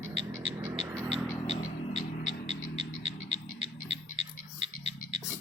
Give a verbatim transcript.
(no speech)